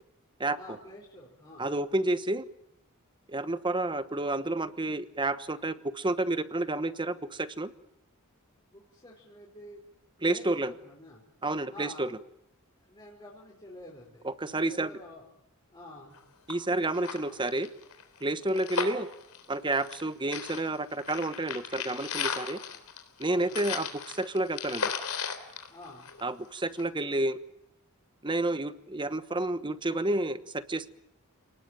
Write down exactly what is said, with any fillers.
App. Play store. ఆ! అది open చేసి ఎర్న్ ఫర్ ఇప్పుడు అందులో మనకి యాప్స్ ఉంటాయి, బుక్స్ ఉంటాయి. మీరు ఎప్పుడైనా గమనించారా బుక్ సెక్షన్? బుక్ సెక్షన్ అయితే ప్లే స్టోర్‌లో. అవునండి, ప్లే స్టోర్‌లో. నేను గమనించలేదండి. ఒక్కసారి ఈసారి ఆ! ఈసారి గమనించండి ఒకసారి. ప్లే స్టోర్‌లోకి వెళ్ళి మనకి యాప్స్, గేమ్స్ అని రకరకాలుగా ఉంటాయండి. ఒకసారి గమనించండి ఈసారి. నేనైతే ఆ బుక్ సెక్షన్‌లోకి వెళ్తానండి. ఆ! ఆ బుక్ సెక్షన్‌లోకి వెళ్ళి నేను యూ ఎర్న్ ఫ్రమ్ యూట్యూబ్ అని సెర్చ్ చేసి